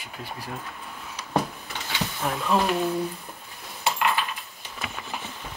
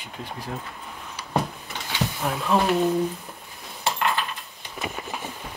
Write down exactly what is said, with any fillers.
Piss myself. I'm home.